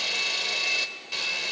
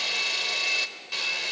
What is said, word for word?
(no speech)